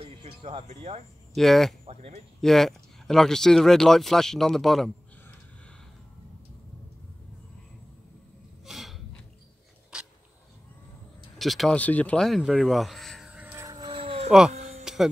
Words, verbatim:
You should still have video? Yeah. Like an image? Yeah. And I can see the red light flashing on the bottom. Just can't see you playing very well. Oh.